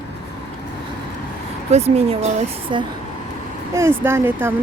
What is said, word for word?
позмінювалося все. І ось далі там